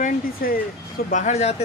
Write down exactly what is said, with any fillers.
twenty से तो बाहर जाते